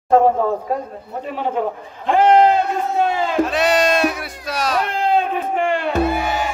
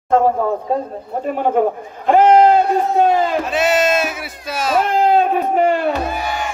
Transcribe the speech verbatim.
सर्वांचा आवाज काय मोठे म्हणा सर्व हरे कृष्ण हरे कृष्ण हरे कृष्ण